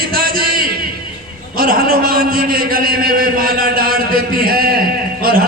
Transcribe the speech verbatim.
और हनुमान जी के गले में वे माला डाल देती है और